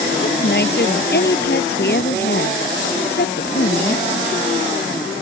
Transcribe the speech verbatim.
nicer than any pets we ever had, except for Emily.